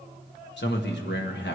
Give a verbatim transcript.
Some of these rare